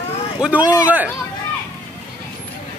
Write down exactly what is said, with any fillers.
Ôi đùa vậy.